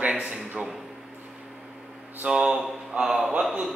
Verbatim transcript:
syndrome. So, uh, what would